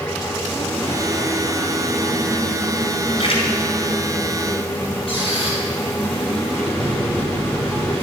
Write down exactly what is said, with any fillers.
(no speech)